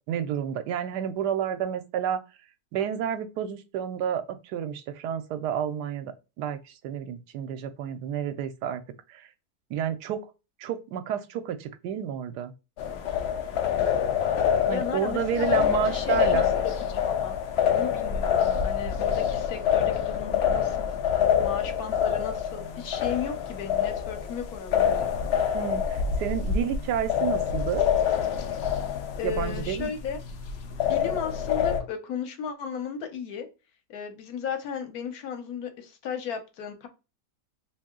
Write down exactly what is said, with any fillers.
Ne durumda? Yani, hani, buralarda mesela benzer bir pozisyonda, atıyorum, işte, Fransa'da, Almanya'da, belki, işte, ne bileyim, Çin'de, Japonya'da, neredeyse artık, yani, çok çok makas çok açık değil mi orada? Hani, Ya, orada mesela verilen o şeyi maaşlarla nasıl geçecek ama onu bilmiyorum. Hani, oradaki sektördeki durum nasıl? Maaş bantları nasıl? Hiç şeyim yok ki benim, network'üm yok oralarda. Hımm. Senin dil hikâyesi nasıldı? Eee, Yabancı dil. şöyle, dilim aslında, eee, konuşma anlamında iyi. Eee, bizim zaten benim şu an uzun dö staj yaptığım